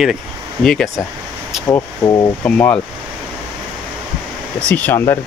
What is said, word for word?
ये देखिए ये कैसा है, ओहो कमाल, कैसी शानदार